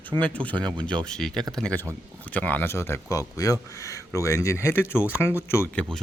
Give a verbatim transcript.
충매 쪽 전혀 문제 없이 깨끗하니까 걱정 안 하셔도 될 것 같고요. 그리고 엔진 헤드 쪽, 상부 쪽 이렇게 보셔